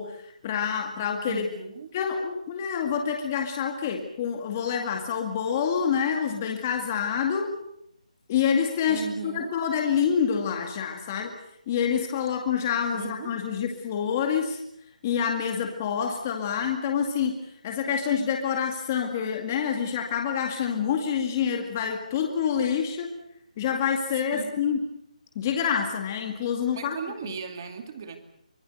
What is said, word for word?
para o que ele... Porque eu, mulher, eu vou ter que gastar o quê? Eu vou levar só o bolo, né? Os bem casados. E eles têm a estrutura toda, é lindo lá já, sabe? E eles colocam já uns arranjos de flores e a mesa posta lá. Então, assim, essa questão de decoração, que, né, a gente acaba gastando um monte de dinheiro que vai tudo pro lixo, já vai ser, assim, de graça, né? Incluso no Uma economia, né? Muito grande.